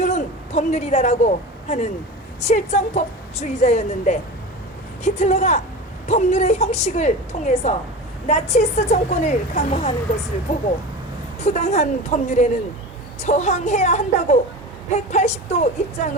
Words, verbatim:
이런 법률이다라고 하는 실정법주의자였는데 히틀러가 법률의 형식을 통해서 나치스 정권을 강화하는 것을 보고 부당한 법률에는 저항해야 한다고 백팔십 도 입장을